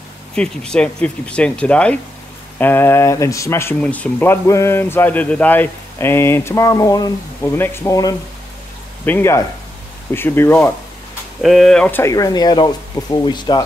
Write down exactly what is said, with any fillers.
fifty percent, fifty percent today. Uh, then smash them with some bloodworms later today. And tomorrow morning, or the next morning, bingo, we should be right. Uh, I'll take you around the adults before we start